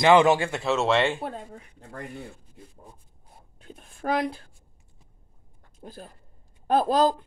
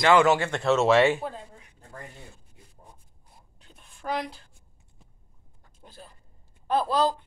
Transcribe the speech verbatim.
No, don't give the code away. Whatever. They're brand new. Goofball. To the front. What's up? Oh, well.